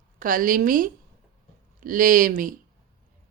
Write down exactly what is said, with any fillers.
కలిమి లేమి.